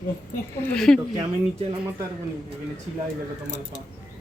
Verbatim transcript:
তোকে আমি নিচে নামাতে পারবো না, এখানে ছিলাই যাবে তোমার পা।